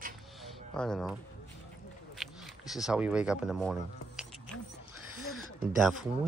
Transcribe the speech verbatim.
I don't know. This is how we wake up in the morning. That's